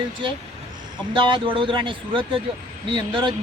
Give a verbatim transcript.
છે અમદાવાદ, વડોદરા અને સુરતની અંદર જ